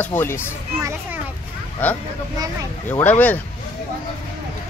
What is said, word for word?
Police? मला नाही माहित. हा? नाही माहित. एवढा वेळ